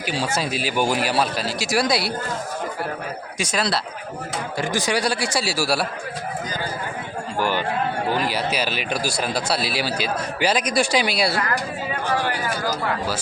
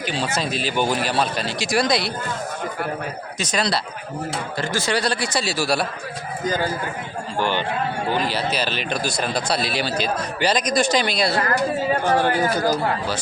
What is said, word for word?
किंमत सांगितलेली बघून घ्या मालकाने. किती वेळा ही तिसऱ्यांदा तरी दुसऱ्या वेळेला किती चालली आहे दुधाला? बरं बघून घ्या तेरा लिटर दुसऱ्यांदा चाललेली आहे म्हणते. वेळाला किती दिवस टायमिंग आहे अजून? बरं